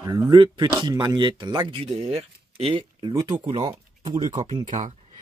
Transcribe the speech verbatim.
le petit magnète lac du Der et l'autocoulant pour le camping-car.